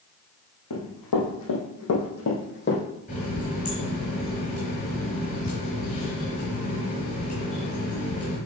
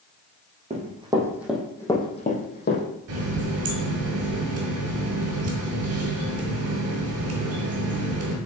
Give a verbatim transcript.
(no speech)